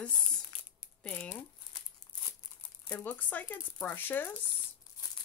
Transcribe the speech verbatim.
thing. It looks like it's brushes.